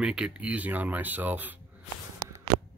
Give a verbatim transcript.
make it easy on myself.